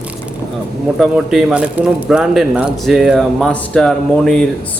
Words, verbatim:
মোটামুটি মানে কোনো ব্র্যান্ডের না, যে মাস্টার, মনির,